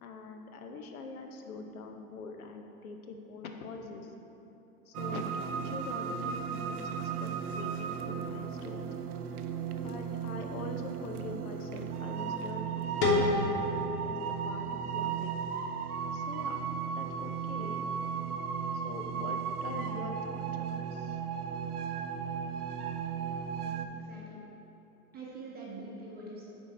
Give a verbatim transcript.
And I wish I had slowed down more and taken more pauses. So captured already becomes instead of waiting for milestones. But I also forgive myself. I was learning and growing is the part of loving. So yeah, that's okay. So what are your thoughts on this? Exactly. I feel that deeply what you say.